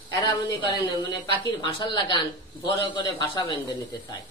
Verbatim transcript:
এরা মনে করেন মানে পাখির ভাষার লাগান বড় করে ভাষা বেঁধে নিতে চায়।